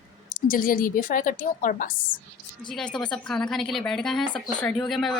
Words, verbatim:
जल्दी जल्दी ये भी फ्राई करती हूँ और बस जी गाइस। तो बस अब खाना खाने के लिए बैठ गए हैं, सब कुछ रेडी हो गया। मैं